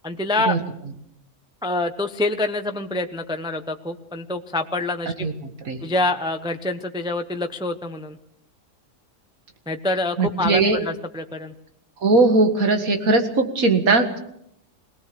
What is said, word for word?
आणि तिला बरोबर. अ, तो सेल करण्याचा पण प्रयत्न करणार होता खूप, पण तो सापडला नशीब. अरे बापरे! तिच्या अ, घरच्यांचं त्याच्यावरती लक्ष होतं म्हणून. नाहीतर अ, खूप म्हणजे महागात पडलं असतं प्रकरण. हो, हो. खरंच हे खरंच खूप चिंता